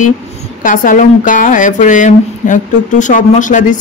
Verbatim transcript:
কাঁচা লঙ্কা, এরপরে একটু একটু সব মশলা দিচ্ছি।